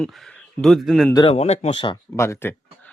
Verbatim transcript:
দুই তিন দিন ধরে অনেক মশা বাড়িতে।